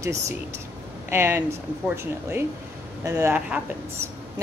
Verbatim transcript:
deceit. And unfortunately, that happens.